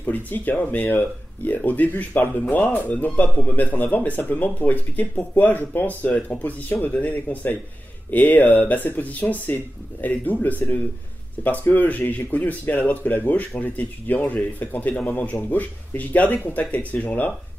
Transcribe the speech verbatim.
politique, hein, mais euh, au début je parle de moi, euh, non pas pour me mettre en avant, mais simplement pour expliquer pourquoi je pense être en position de donner des conseils. Et euh, bah, cette position, c'est, elle est double, c'est, le, c'est parce que j'ai, j'ai connu aussi bien la droite que la gauche. Quand j'étais étudiant, j'ai fréquenté énormément de gens de gauche, et j'ai gardé contact avec ces gens-là,